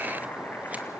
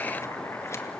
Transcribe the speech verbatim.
(no speech)